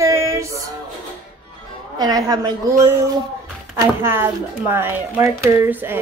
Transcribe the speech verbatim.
And I have my glue. I have my markers and